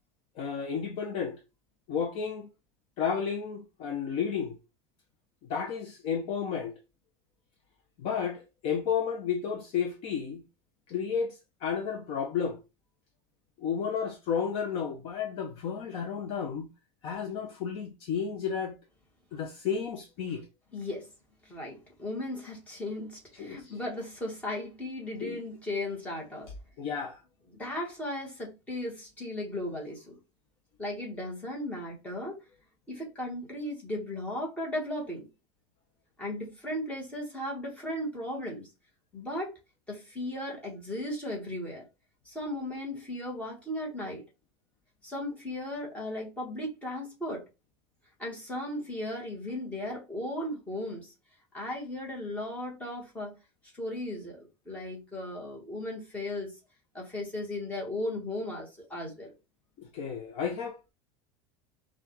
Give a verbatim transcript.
uh, independent, working, traveling, and leading. That is empowerment. But empowerment without safety creates another problem. Women are stronger now, but the world around them has not fully changed at the same speed. Yes, right. Women's are changed, but the society didn't change at all. Yeah, That's why safety is still a global issue. Like it doesn't matter if a country is developed or developing, and different places have different problems, but the fear exists everywhere. Some women fear walking at night, some fear uh, like public transport, and some fear even their own homes. I heard a lot of uh, stories uh, like uh, women fails uh, faces in their own home as, as well. okay. I have